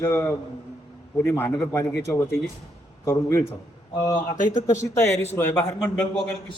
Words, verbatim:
पुणे महानगरपालिकेच्या वतीने करून मिळतं. आता इथं कशी तयारी सुरू आहे? बाहेर मंडप वगैरे